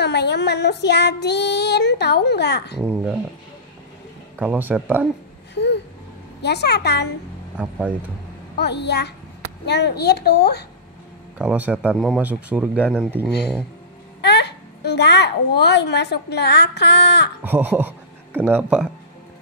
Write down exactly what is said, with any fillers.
Namanya manusia jin, tahu nggak? Enggak. Kalau setan? Hmm, ya setan. Apa itu? Oh iya, yang itu. Kalau setan mau masuk surga nantinya. Ah, enggak, woi masuk neraka. Oh, kenapa?